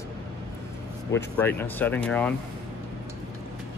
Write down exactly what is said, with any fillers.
which brightness setting you're on.